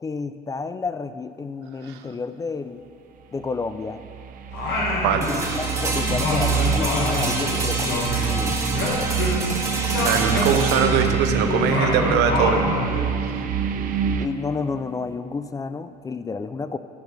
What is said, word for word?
que está en, la regi- en el interior de, de Colombia. ¿Cuál? El único gusano que he visto que se lo come es el de a prueba de toro. Y no, no, no, no, no, hay un gusano que literal es una cosa.